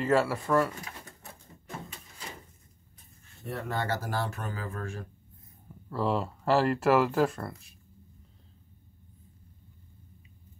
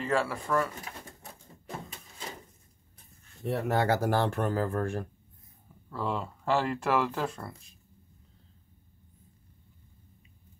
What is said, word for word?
you got in the front? Yeah, now I got the non-premier version. Well, how do you tell the difference?